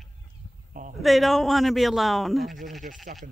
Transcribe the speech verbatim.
Oh. They don't want to be alone.